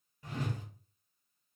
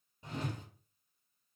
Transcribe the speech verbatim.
(no speech)